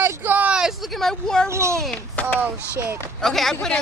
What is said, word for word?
my gosh, look at my war wounds. Oh, shit. Okay, I put it